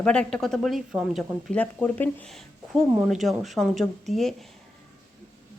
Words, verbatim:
এবার একটা কথা বলি, ফর্ম যখন ফিল আপ করবেন খুব মনোযোগ সংযোগ দিয়ে